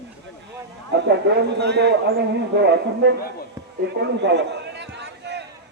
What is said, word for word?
अच्छा दोन मिनिटं आणि ही जो असं एकोणीस